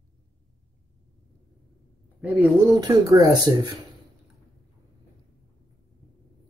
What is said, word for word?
Maybe a little too aggressive.